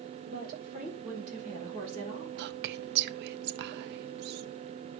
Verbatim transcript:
But Frank wouldn't have had a horse at all. Look into its eyes.